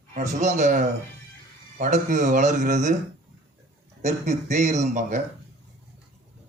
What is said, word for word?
அப்படி சொல்லுவாங்க, வடக்கு வளர்கிறது தெற்கு தேய்கிறதும்பாங்க.